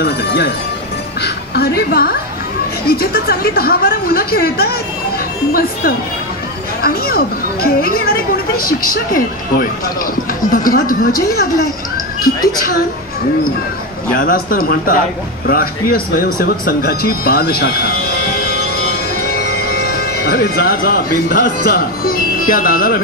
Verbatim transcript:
या या. अरे वा, इथे तर चांगली दहा बारा मुलं खेळतात. मस्त. आणि खेळ घेणारे कोणीतरी शिक्षक आहेत. होय. भगवा ध्वजही लागलाय. किती छान. यालाच तर म्हणतात राष्ट्रीय स्वयंसेवक संघाची बालशाखा. अरे जा जा, बिनधास्त जा. त्या दादाला